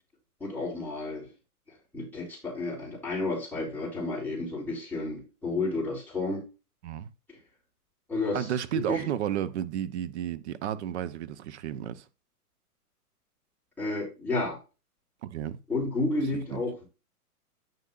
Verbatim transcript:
und auch mal mit Text, äh, ein oder zwei Wörter mal eben so ein bisschen bold oder strong. Mhm. Also Ah, das das, spielt auch eine Rolle, die, die, die, die Art und Weise, wie das geschrieben ist. äh, ja, Okay, und Google wusste ich legt nicht. auch